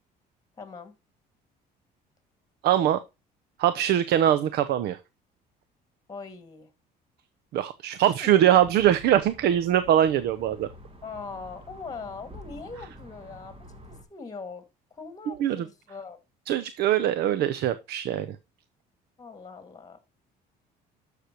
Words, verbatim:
Tamam. Ama hapşırırken ağzını kapamıyor. Oy. Hapşıyor diye hapşırıyor kanka, yüzüne falan geliyor bazen. Aa, ama ya onu niye yapıyor ya? Peçetesi mi yok? Koluna mı Bilmiyorum. diyorsun? Çocuk öyle öyle şey yapmış yani. Allah Allah.